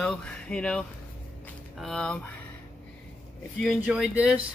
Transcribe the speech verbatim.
So, you know, um, if you enjoyed this,